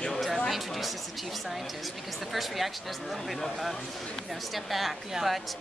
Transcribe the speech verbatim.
Uh, we introduced as the chief scientist because the first reaction is a little bit of a, you know, step back. Yeah. But